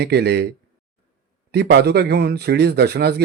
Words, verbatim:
केले. ती पादुका घेऊन शिडीस दर्शनास